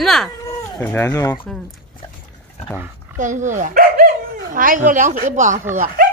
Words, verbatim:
那甜甜是吗？嗯。啊。真是的，拿一锅凉水都不敢喝。